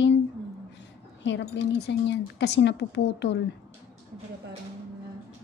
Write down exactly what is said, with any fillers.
Hirap linisan yan kasi napuputol.